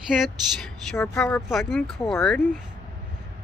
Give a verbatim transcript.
hitch, shore power plug and cord.